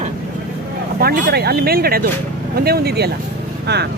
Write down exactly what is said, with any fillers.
ಬಾಂಡ್ಲಿ ಥರ ಅಲ್ಲಿ ಮೇಲ್ಗಡೆ ಅದು ಒಂದೇ ಒಂದು ಇದೆಯಲ್ಲ ಹಾಂ